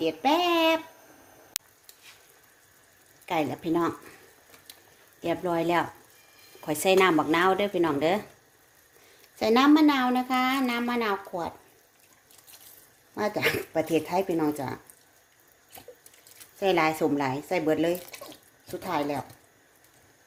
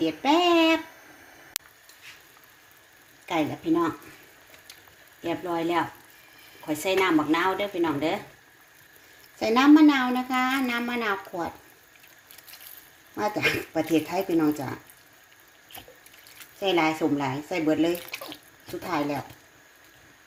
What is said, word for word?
เดี๋ยวแป๊บไก่แล้วพี่น้องเรียบร้อยแล้วข่อยใส่น้ำบักนาวเด้อพี่น้องเด้อใส่น้ำมะนาวนะคะน้ำมะนาวขวดมาจากประเทศไทยพี่น้องจ้ะใส่หลายสมหลายใส่เบิดเลยสุดท้ายแล้ว